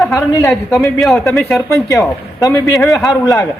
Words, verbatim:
સારું નહીં લાગ્યું. તમે બે તમે સરપંચ કહેવાઓ, તમે બે હવે સારું લાગે.